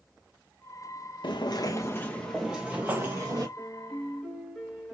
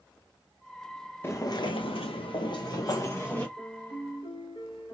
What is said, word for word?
(no speech)